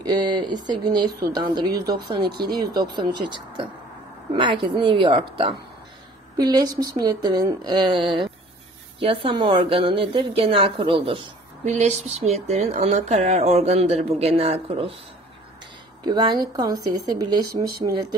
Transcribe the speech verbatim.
e, ise Güney Sudan'dır. yüz doksan iki idi, yüz doksan üçe çıktı. Merkezi New York'ta. Birleşmiş Milletler'in e, yasama organı nedir? Genel Kurul'dur. Birleşmiş Milletler'in ana karar organıdır bu Genel Kurul. Güvenlik Konseyi ise Birleşmiş Milletler